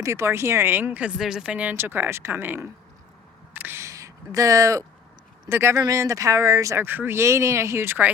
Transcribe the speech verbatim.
people are hearing, because there's a financial crash coming. The, the government, the powers are creating a huge crisis.